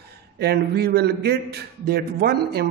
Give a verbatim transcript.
and we will get that one